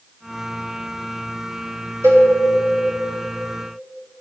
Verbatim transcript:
(no speech)